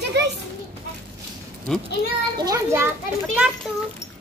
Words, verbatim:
guys. Hmm? Ini ini aja dapat kartu.